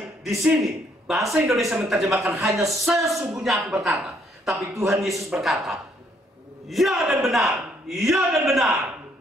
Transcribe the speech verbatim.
Di sini bahasa Indonesia menerjemahkan hanya sesungguhnya aku berkata. Tapi Tuhan Yesus berkata, ya dan benar, ya dan benar.